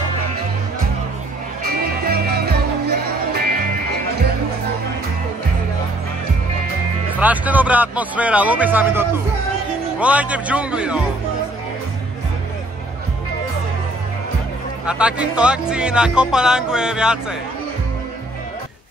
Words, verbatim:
Strašne dobrá atmosféra, ľúbi sa mi to tu. Volajte v džungli, no. A takýchto akcií na Kopanangu je viacej.